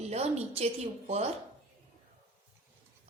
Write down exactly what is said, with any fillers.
લ નીચેથી ઉપર